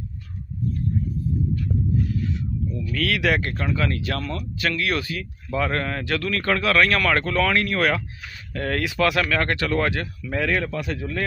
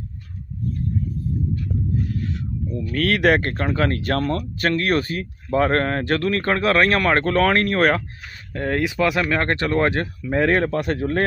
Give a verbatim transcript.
उम्मीद है कि कणकां दी जम चंगी हो सी, पर जदों दी कणकां रहियां माड़े को लाउण ही नहीं होया। इस पासे मैं आखे चलो अज मेरे वाले पासे जुल्ले